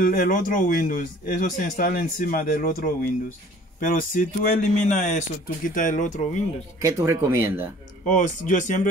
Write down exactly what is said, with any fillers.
el otro Windows, eso se instala encima del otro Windows. Pero si tú eliminas eso, tú quitas el otro Windows. ¿Qué tú recomiendas? Oh, yo siempre